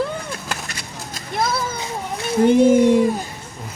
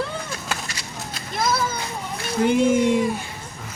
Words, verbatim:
Hmm.